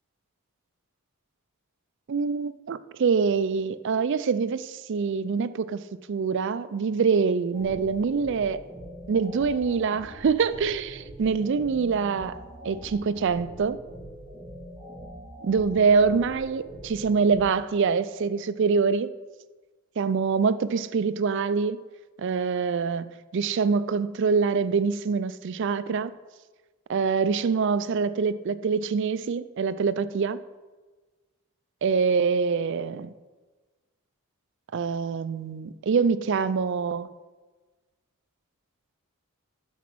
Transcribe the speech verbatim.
Mhmm, okay, uhm, io se vivessi in un'epoca futura, vivrei nel mille nel duemila nel duemilaecinquecento dove ormai ci siamo elevati a esseri superiori, siamo molto più spirituali, uhm, riusciamo a controllare benissimo i nostri chakra, uhm, riusciamo a usare la tele la telecinesi e la telepatia. Ehm uhm, io mi chiamo